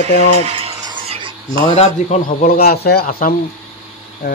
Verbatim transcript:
তেওঁ নয়ডাত যিখন হ'ব লগা আছে আসাম